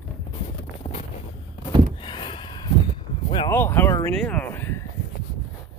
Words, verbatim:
Well, how are we now?